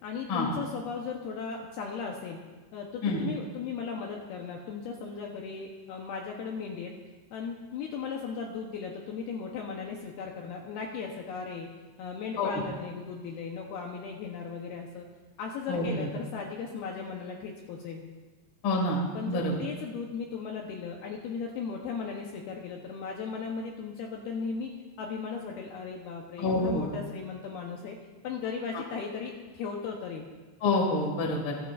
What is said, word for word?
आणि तुमचा स्वभाव जर थोडा चांगला असेल तर तुम्ही तुम्ही मला मदत करणार. तुमच्या समजा घरी माझ्याकडे मेंढी आहेत आणि मी तुम्हाला समजा दूध दिलं तर तुम्ही ते मोठ्या मनाने स्वीकार करणार, ना की असं का अरे मेंढपाळाने दूध दिलंय नको आम्ही नाही घेणार वगैरे. असं असं जर केलं तर साहजिकच माझ्या मनाला ठेच पोचेल. हो ना, पण जर बरोबर. तेच दूध मी तुम्हाला दिलं आणि तुम्ही जर ते मोठ्या मनाने स्वीकार केलं तर माझ्या मनामध्ये तुमच्याबद्दल नेहमी अभिमानच वाटेल. अरे बापरे, हो एवढा हो मोठा श्रीमंत माणूस आहे पण गरीबाची काहीतरी ठेवतो तरी. हो हो, बरोबर.